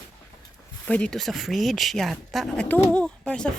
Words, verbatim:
Pwede ito sa fridge yata. Ito, para sa